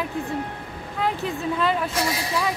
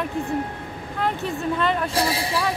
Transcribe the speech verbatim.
Herkesin, herkesin her aşamadaki her